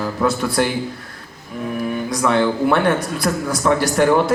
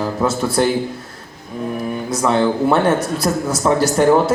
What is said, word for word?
Просто цей, не знаю, у мене це насправді стереотип.